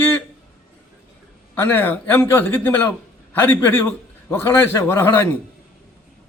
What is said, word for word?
અને એમ કહેવાય જગતની પહેલાં સારી પેઢી વખણાય છે વરહાડાની